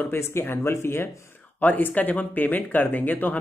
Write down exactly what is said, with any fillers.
रुपये इसकी एनुअल फ़ी है और इसका जब हम पेमेंट कर देंगे तो हम